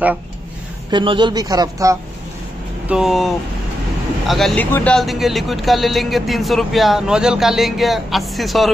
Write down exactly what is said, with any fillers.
था, फिर नोजल भी ख़राब था। तो अगर लिक्विड डाल देंगे, लिक्विड का ले लेंगे तीन सौ रुपया, नोजल का लेंगे अस्सी सौ